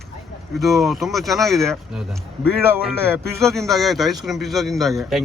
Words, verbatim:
ಇದು ತುಂಬಾ ಚೆನ್ನಾಗಿದೆ. ಬೀಡ ಒಳ್ಳೆ ಪಿಜ್ಜಾ ತಿಂದಾಗೆ ಆಯ್ತು, ಐಸ್ ಕ್ರೀಮ್ ಪಿಜ್ಜಾ ತಿಂದಾಗೆ.